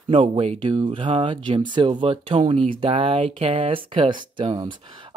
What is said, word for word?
No way, dude, huh? Jim Silva, Tony's Die-Cast Customs.